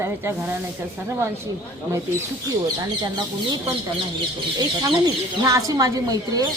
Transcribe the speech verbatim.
त्याच्या घराण्याच्या सर्वांशी मैत्री सुखी होत आणि त्यांना कुणी पण त्यांना हे करू शकत नाही. अशी माझी मैत्री आहे.